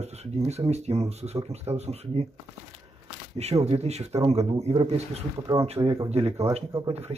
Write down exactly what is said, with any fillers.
судьи несовместимы с высоким статусом судьи. Еще в две тысячи втором году Европейский суд по правам человека в деле Калашникова против России